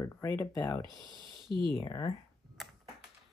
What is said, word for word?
right about here.